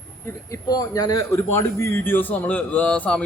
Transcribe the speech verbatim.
ഇത് ഇപ്പോൾ ഞാൻ ഒരുപാട് വീഡിയോസ് നമ്മൾ